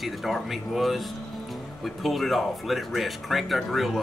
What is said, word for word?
See, the dark meat was, we pulled it off, let it rest, cranked our grill up.